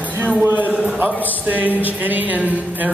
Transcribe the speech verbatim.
If you would upstage any and every